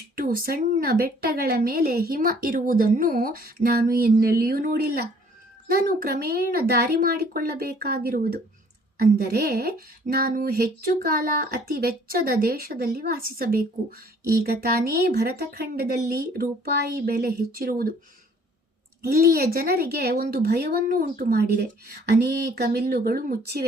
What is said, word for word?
ಅಷ್ಟು ಸಣ್ಣ ಬೆಟ್ಟಗಳ ಮೇಲೆ ಹಿಮ ಇರುವುದನ್ನು ನಾನು ಎನ್ನೆಲ್ಲಿಯೂ ನೋಡಿಲ್ಲ. ನಾನು ಕ್ರಮೇಣ ದಾರಿ ಮಾಡಿಕೊಳ್ಳಬೇಕಾಗಿರುವುದು. ಅಂದರೆ ನಾನು ಹೆಚ್ಚು ಕಾಲ ಅತಿ ವೆಚ್ಚದ ದೇಶದಲ್ಲಿ ವಾಸಿಸಬೇಕು. ಈಗ ತಾನೇ ಭರತಖಂಡದಲ್ಲಿ ರೂಪಾಯಿ ಬೆಲೆ ಹೆಚ್ಚಿರುವುದು ಇಲ್ಲಿಯ ಜನರಿಗೆ ಒಂದು ಭಯವನ್ನು ಉಂಟು ಮಾಡಿದೆ. ಅನೇಕ ಮಿಲ್ಲುಗಳು ಮುಚ್ಚಿವೆ.